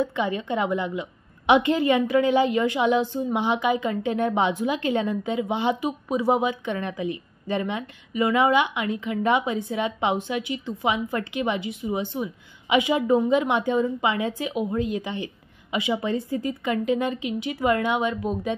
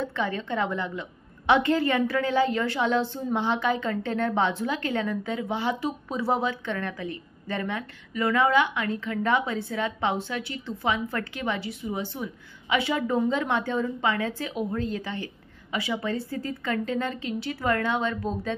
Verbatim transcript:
कार्य करावं लागलं। अखेर यंत्रणेला यश आलं असून महाकाय कंटेनर बाजूला केल्यानंतर वाहतूक पूर्ववत करण्यात आली। दरम्यान लोणावळा आणि खंडाळा परिसरात पावसाची तुफान फटकेबाजी सुरू असून अशा डोंगर माथ्यावरून पाण्याचे ओहोळ येत आहेत। अशा परिस्थितीत कंटेनर किंचित वळणावर बोगद्यात